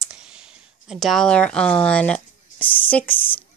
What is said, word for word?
a dollar on six